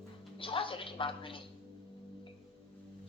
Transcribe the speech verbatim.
Je crois que c'est lui qui m'a appelé.